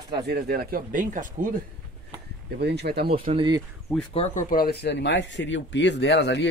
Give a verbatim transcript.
As traseiras dela aqui, ó, bem cascuda. Depois a gente vai estar mostrando ali o score corporal desses animais, que seria o peso delas ali.